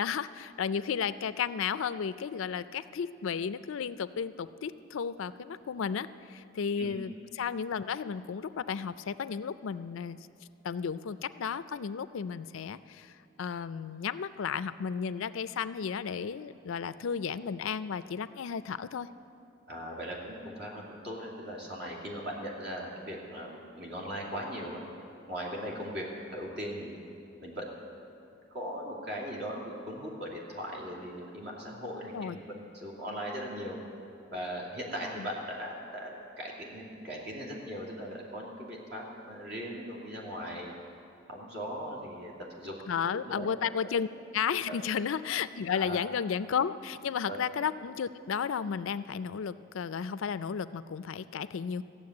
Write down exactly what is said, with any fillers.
Đó, rồi nhiều khi lại c căng não hơn vì cái, gọi là, các thiết bị nó cứ liên tục, liên tục tiếp thu vào cái mắt của mình á. Thì Ừm. sau những lần đó thì mình cũng rút ra bài học, sẽ có những lúc mình, à, tận dụng phương cách đó, có những lúc thì mình sẽ, ờm, nhắm mắt lại hoặc mình nhìn ra cây xanh hay gì đó để, gọi là, thư giãn, bình an và chỉ lắng nghe hơi thở thôi. À, vậy là cũng một pháp nó cũng tốt đấy, tức là sau này khi mà bạn nhận ra là cái việc là mình online quá nhiều ấy, ngoài vấn đề công việc phải ưu tiên thì mình vẫn có một cái gì đó bị cuốn hút bởi điện thoại rồi thì nhiều khi mạng xã hội này Đúng kia rồi. mình vẫn sử dụng online rất là nhiều. Và hiện tại thì bạn đã đã cải thiện cải tiến lên rất nhiều, tức là đã có những cái biện pháp, ờ, riêng, ví dụ đi ra ngoài hóng gió thì tập thể dục thì Thở, cũng, ờ, ơ, quơ tay quơ chân cái cho nó, gọi là, À. giãn gân giãn cốt. Nhưng mà thật Vâng. ra cái đó cũng chưa tuyệt đối đâu, mình đang phải nỗ lực, ờ, gọi hông phải là nỗ lực mà cũng phải cải thiện nhiều.